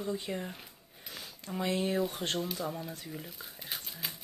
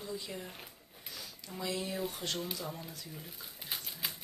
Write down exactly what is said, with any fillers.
broodje. Allemaal heel gezond, allemaal natuurlijk. Echt uh,